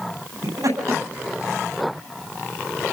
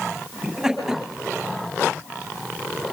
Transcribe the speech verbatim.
(no speech)